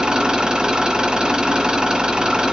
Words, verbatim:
(no speech)